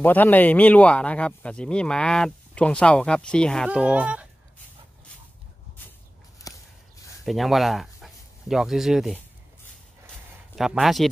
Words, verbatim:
บ่ท่านในมีรั่วนะครับกับสิมีหมาช่วงเศร้าครับสี่หาตัวเป็นยังบ่ล่ะหยอกซื่อๆติกับหมาสิ